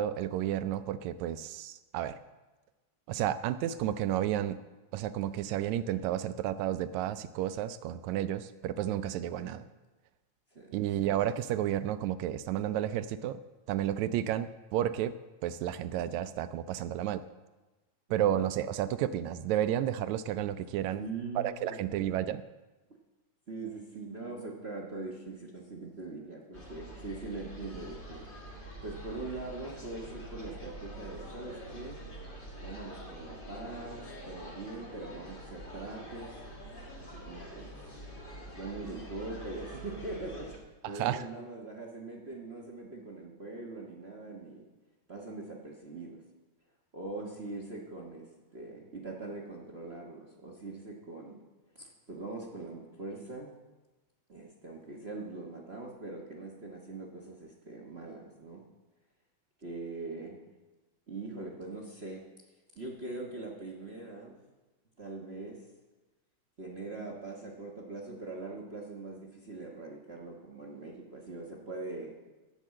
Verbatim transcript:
el gobierno porque, pues, a ver, o sea, antes como que no habían, o sea, como que se habían intentado hacer tratados de paz y cosas con, con ellos, pero pues nunca se llegó a nada. Y ahora que este gobierno como que está mandando al ejército, también lo critican porque pues la gente de allá está como pasándola mal. Pero no sé, o sea, ¿tú qué opinas? ¿Deberían dejarlos que hagan lo que quieran Sí, para que la gente viva allá? sí, sí, sí, no, o sea, está, está difícil, así que te diría, porque sí, sí, lo entiendo de que, pues por un lado puede ser por la estrategia de, ¿sabes qué? Vámonos por la paz, todo bien, pero vamos a hacer tratos, así como que planes de golpe, y así. Pero ellos Ajá. nada más, ajá, se meten, no se meten con el pueblo ni nada, ni pasan desapercibidos. O si irse con este, y tratar de controlarlos, o si irse con, pues vamos con la fuerza, este, aunque sea los matamos, pero que no estén haciendo cosas este, malas, ¿no? Eh, y híjole, pues no sé. Yo creo que la primera tal vez genera paz a corto plazo, pero a largo plazo es más difícil erradicarlo como en México. Así, o se puede,